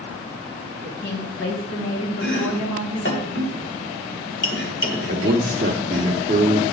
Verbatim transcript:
The king placed the maiden before him on his knee. The woodstock and the